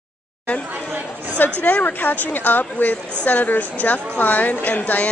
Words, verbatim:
So today we're catching up with Senators Jeff Klein and Dianne